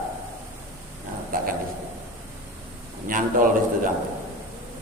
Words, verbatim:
Nah, takkan di situ. Nyantol di situ dah.